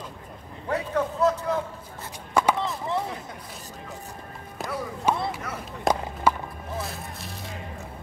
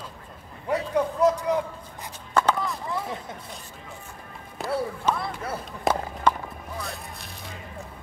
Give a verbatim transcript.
Wake the fuck up! Come on, bro! Well, huh? No.